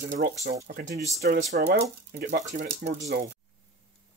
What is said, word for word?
in the rock salt. I'll continue to stir this for a while and get back to you when it's more dissolved.